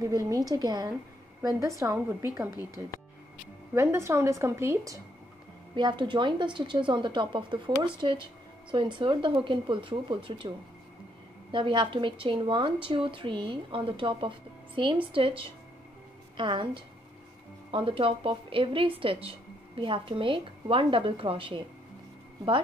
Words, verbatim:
We will meet again when this round would be completed. When this round is complete, we have to join the stitches on the top of the fourth stitch. So insert the hook and pull through, pull through two. Now we have to make chain one, two, three on the top of the same stitch, and on the top of every stitch we have to make one double crochet. But